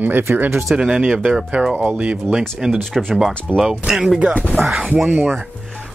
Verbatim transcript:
If you're interested in any of their apparel, I'll leave links in the description box below. And we got uh, one more